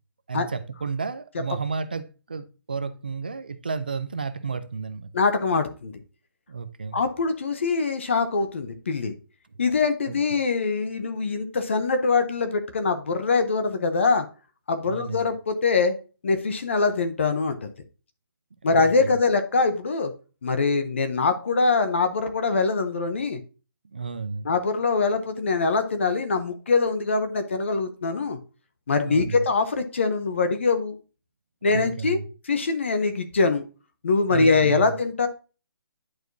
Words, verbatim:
అని ఆహ్, చెప్పకుండా చెప్ప మొహమాటక పూర్వకంగా ఇట్లా అదంతా నాటకం ఆడుతుందనమాట. నాటకం ఆడుతుంది. ఓకే. అప్పుడు చూసి షాకవుతుంది పిల్లి. ఇదేంటిది ఓకే. నువ్వు ఇంత సన్నటి వాటిల్లో పెట్టుకొని నా బుర్రే దూరదు కదా! ఆ బుర్ర అవునండి. దూరకపోతే నేను ఫిష్‌ని ఎలా తింటాను అంటది. మరి అదే ఓకే. కదా లెక్క ఇప్పుడు. మరి నేను నాకు కూడా నా బుర్ర కూడా వెళ్ళదు అందులోని. అవును. నా బుర్రలో వెళ్ళకపోతే నేనెలా తినాలి? నా ముక్కేదో ఉంది కాబట్టి నేను తినగలుగుతున్నాను. మరి నీకైతే అవునండి. ఆఫర్ ఇచ్చాను. నువ్వు అడిగావు. ఓకే నేనొచ్చి అండి. ఫిష్‌ని నేను నీకిచ్చాను. నువ్వు మరి ఎ అవునండి. ఎలా తింటావు?